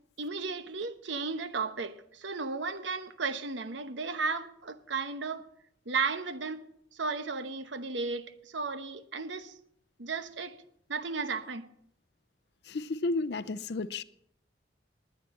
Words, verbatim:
immediately change the topic, so no one can question them. Like they have a kind of line with them, sorry, sorry for the late, sorry, and this just it, nothing has happened. That is so true.